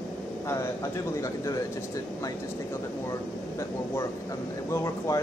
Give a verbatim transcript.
Uh, I do believe I can do it. Just it might just take a bit more, bit more work, and it will require